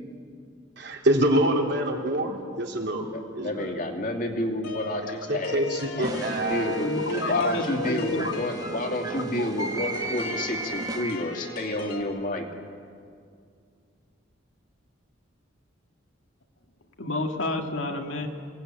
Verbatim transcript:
Is the Lord a man of war? Yes or no? That ain't got nothing to do with what I just asked. Why don't you deal with one? Why don't you deal with one forty-six and three, or stay on your mic? The Most High is not a man.